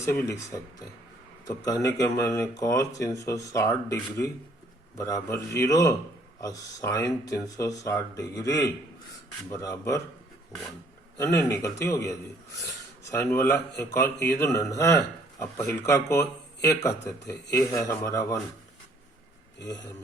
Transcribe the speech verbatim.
से भी लिख सकते हैं। तो कहने के मैंने कॉस तीन सौ साठ डिग्री बराबर जीरो और साइन तीन सौ साठ डिग्री बराबर वन, नहीं निकलती हो गया जी। साइन वाला एक और ये तो नन है। अब पहिलका को ए कहते थे, ए है हमारा वन, ये है